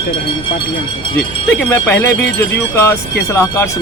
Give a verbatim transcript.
रहेंगे पार्टियां से। जी, देखिए मैं पहले भी जदयू का के सलाहकार